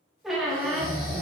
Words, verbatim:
(no speech)